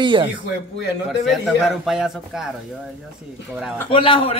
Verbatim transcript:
Hijo de puya, no debería. Tocar un payaso caro, yo, yo sí cobraba. Por las orejas.